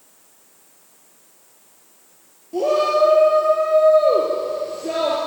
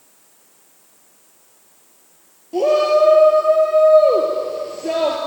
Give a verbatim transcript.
Woo! So